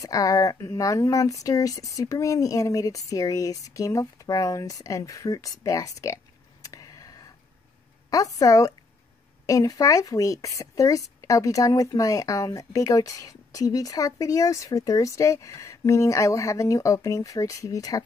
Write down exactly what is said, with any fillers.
are Mountain Monsters, Superman the Animated Series, Game of Thrones, and Fruits Basket. Also, in five weeks, Thursday, I'll be done with my um, Big O T V Talk videos for Thursday, meaning I will have a new opening for a T V Talk